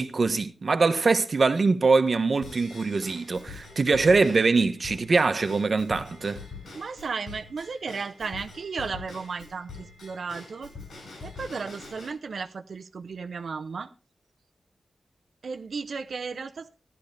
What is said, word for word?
così, ma dal festival in poi mi ha molto incuriosito. Ti piacerebbe venirci? Ti piace come cantante? Ma sai, ma, ma sai che in realtà neanche io l'avevo mai tanto esplorato e poi paradossalmente me l'ha fatto riscoprire mia mamma e dice che in realtà